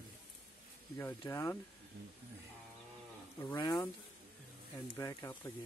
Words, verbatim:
You go down, around, and back up again.